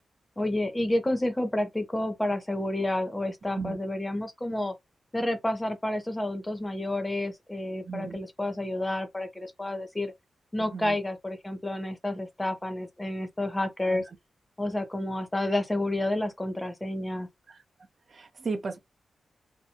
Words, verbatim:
Oye, ¿y qué consejo práctico para seguridad o estafas Ujú. deberíamos como de repasar para estos adultos mayores, eh, para que Ujú. les puedas ayudar, para que les puedas decir, no Ujú. caigas, por ejemplo, en estas estafas, en es en estos hackers, Ajá. o sea, como hasta la seguridad de las contraseñas? Sí, pues